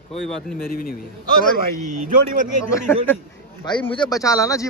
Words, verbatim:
कोई बात नहीं, मेरी भी नहीं हुई है। अरे भाई जोड़ी बन गई, जोड़ी जोड़ी। भाई मुझे बचा लाना जी।